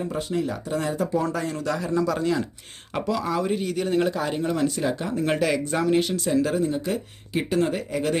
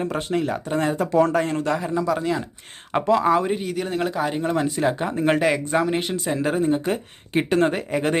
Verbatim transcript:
പ്രശ്നമില്ല. അത്ര നേരത്തെ പോകണ്ട, ഞാൻ ഉദാഹരണം പറഞ്ഞതാണ്. അപ്പോൾ ആ ഒരു രീതിയിൽ നിങ്ങൾ കാര്യങ്ങൾ മനസ്സിലാക്കുക. നിങ്ങളുടെ എക്സാമിനേഷൻ സെൻറ്റർ നിങ്ങൾക്ക് കിട്ടുന്നത് ഏകദേശം